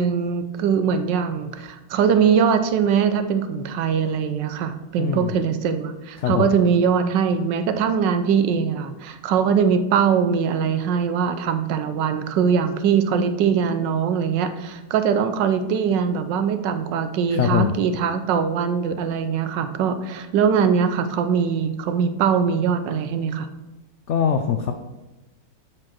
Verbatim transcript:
อืมคือเหมือนอย่างเขาจะมียอดใช่ไหมถ้าเป็นของไทยอะไรอย่างเงี้ยค่ะเป็นพวกเทเลอืมเซลอะครับผมเขาก็จะมียอดให้แม้กระทั่งงานพี่เองอะเขาก็จะมีเป้ามีอะไรให้ว่าทำแต่ละวันคืออย่างพี่ควอลิตี้งานน้องอะไรเงี้ยก็จะต้องควอลิตี้งานแบบว่าไม่ต่ำกว่ากี่ครับผมทาร์กกี่ทาร์กต่อวันหรืออะไรเงี้ยค่ะก็แล้วงานเนี้ยค่ะเขามีเขามีเป้ามียอดอะไรให้ไหมคะก็ของเขา